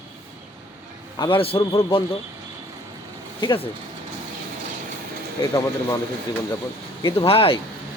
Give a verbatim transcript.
আমার শোরুম ফোরুম বন্ধ, ঠিক আছে। এই তো আমাদের মানুষের জীবনযাপন। কিন্তু ভাই